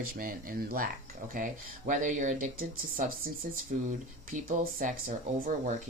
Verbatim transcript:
and lack, okay? Whether you're addicted to substances, food, people, sex, or overworking,